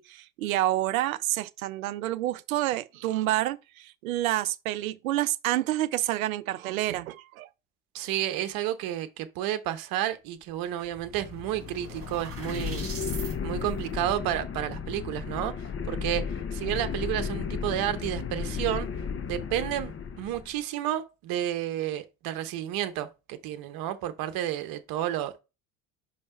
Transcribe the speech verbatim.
y ahora se están dando el gusto de tumbar las películas antes de que salgan en cartelera. Sí, es algo que, que puede pasar y que, bueno, obviamente es muy crítico, es muy, muy complicado para, para las películas, ¿no? Porque si bien las películas son un tipo de arte y de expresión, dependen muchísimo de, del recibimiento que tienen, ¿no? Por parte de, de todo lo,